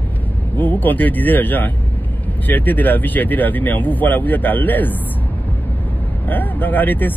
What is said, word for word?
Vous, vous contredisez les gens. Hein? Cherté de la vie, cherté de la vie, mais on vous voit là, vous êtes à l'aise. Hein? Donc arrêtez ça.